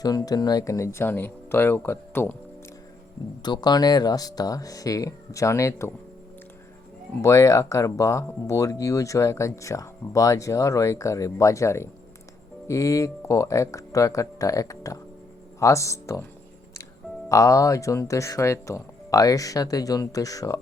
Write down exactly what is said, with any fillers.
চৈতন্য এখানে জানে, তয়কার তো, দোকানের রাস্তা সে জানে তো, বয়ে আকার বা, বর্গীয় জয়াকার যা, বাজা রয়কারে বাজারে, এ ক এক টয়কারটা একটা, আস্ত, আ যন্তেশ্বয় তো, আয়ের সাথে যন্তেশ্ব